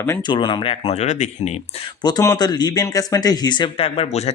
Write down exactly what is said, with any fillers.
পাবেন চলুন আমরা এক নজরে দেখে নিই। প্রথমত লিভ এনক্যাশমেন্টের হিসেবটা একবার বোঝার